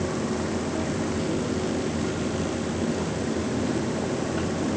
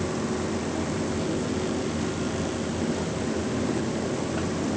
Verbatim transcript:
(no speech)